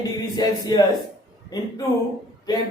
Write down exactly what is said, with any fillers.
degree Celsius into ten